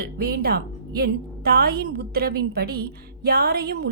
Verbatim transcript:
வேண்டாம். என் தாயின் உத்தரவின்படி யாரையும்